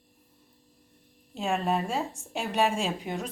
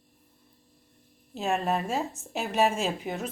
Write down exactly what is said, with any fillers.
yerlerde, evlerde yapıyoruz.